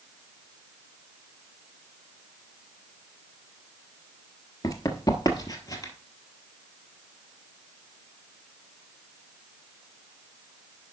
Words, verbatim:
(no speech)